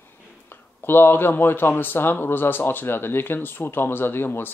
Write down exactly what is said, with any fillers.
Qulog'iga moy tomizsa ham ro'zasi ochiladi, lekin suv tomizadigan bo'lsa